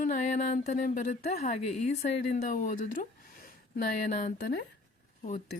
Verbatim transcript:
ನಯನ ಅಂತಲೇ ಬರುತ್ತೆ. ಹಾಗೆ ಈ ಸೈಡಿಂದ ಓದಿದ್ರು ನಯನ ಅಂತಲೇ ಓದ್ತೀವಿ.